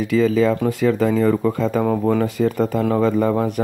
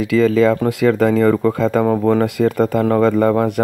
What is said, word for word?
एसटीएलले आफ्नो शेयरधानीहरूको खातामा bonus, share तथा नगद लाभांश